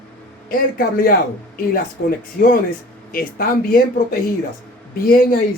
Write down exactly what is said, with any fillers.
el cableado y las conexiones están bien protegidas, bien aisladas.